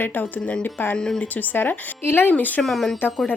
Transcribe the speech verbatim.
Separate అవుతుందండి pan నుండి, చూసారా. ఇలా ఈ మిశ్రమం అంతా కూడా